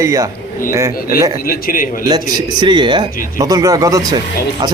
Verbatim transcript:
ইয়া লেচ্ছিরে নতুন করে গজাচ্ছে।